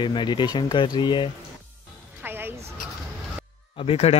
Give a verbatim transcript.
Meditation कर रही है। हाय गाइस, अभी खड़े